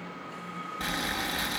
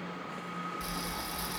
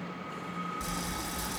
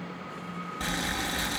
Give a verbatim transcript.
(no speech)